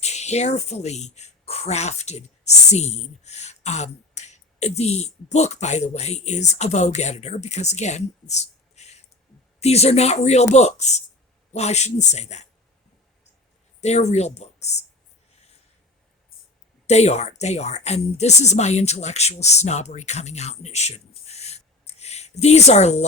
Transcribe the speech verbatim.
carefully crafted scene. Um, the book, by the way, is a Vogue editor because, again, it's, these are not real books. Well, I shouldn't say that. They're real books. They are, they are. And this is my intellectual snobbery coming out, and it shouldn't. These are